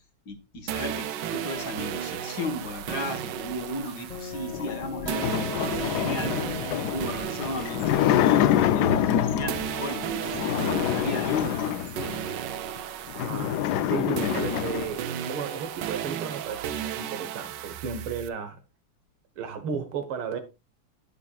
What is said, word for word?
y, y saber que toda esa negociación por atrás, y que hubo uno que dijo sí, sí, hagamos esto, genial, muy organizado, genial, bueno, la vida de uno. Sí, me parece, bueno, ese tipo de películas me parece interesante, siempre las, las busco para ver